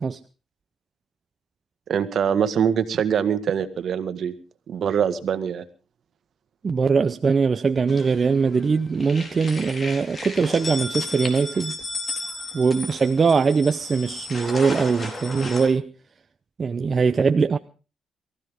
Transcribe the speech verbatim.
حصل. انت مثلا ممكن تشجع مين تاني غير ريال مدريد بره اسبانيا يعني؟ بره اسبانيا بشجع مين غير ريال مدريد؟ ممكن انا كنت بشجع مانشستر يونايتد وبشجعه عادي، بس مش مش زي الاول، فاهم اللي هو ايه يعني، هيتعب لي